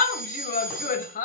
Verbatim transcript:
Found you a good